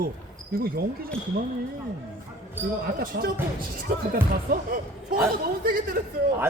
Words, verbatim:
이거 연기 좀 그만해. 이거 아까 진짜 봐, 진짜. 아까 봤어? 어, 너무 세게 때렸어요.